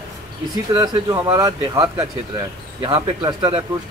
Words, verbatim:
इसी तरह से जो हमारा देहात का क्षेत्र है, यहाँ पे क्लस्टर अप्रोच